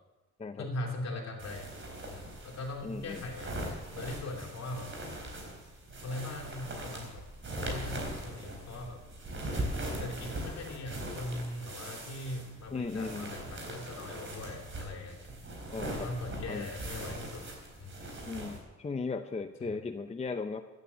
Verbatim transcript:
อืมพึ่งพาซึ่งกันและกันไปแล้วก็ต้องแก้ไขโดยเร่งด่วนนะเพราะว่าคนไร้บ้านเพราะว่าเศรษฐกิจไม่ค่อยดีอ่ะคนแบบว่าที่มาบริจาคมาแบ่งปันก็จะน้อยลงด้วยอะไรโอ้ก็ควรแก้ให้ไวที่สุดช่วงนี้แบบเศรษฐกิจมันก็แย่ลงเนาะ